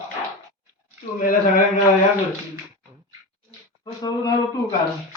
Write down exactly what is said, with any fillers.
तू मेला सगळ्यांना या करशील तू कारण